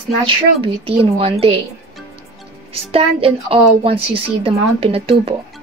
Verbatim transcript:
Natural beauty in one day. Stand in awe once you see the Mount Pinatubo.